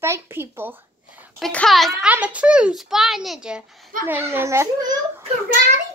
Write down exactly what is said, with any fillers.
fake people. Because I'm a true spy ninja. No, no, no. True karate